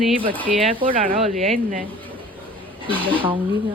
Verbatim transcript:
नहीं पक्के है, घोटाना हो लिया इनने। दिखाऊंगी मैं।